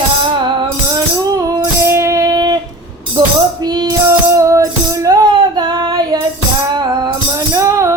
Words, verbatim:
રામણું રે ગોપીઓ ઝૂલો ગાય શ્યામનો